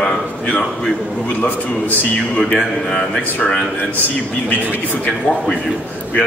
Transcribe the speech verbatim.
Uh, you know, we, we would love to see you again uh, next year and, and see in between if we can work with you. We